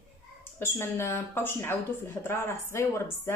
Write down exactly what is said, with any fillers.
باش ما نبقاوش نعاودوا في الهضره، راه صغيور بزاف